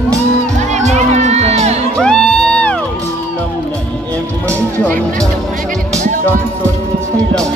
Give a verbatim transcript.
Năm này em mới chọn ra đón xuân thấy lòng